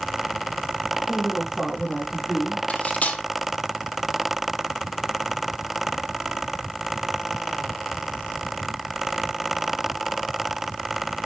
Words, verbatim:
Who would have thought what I could do?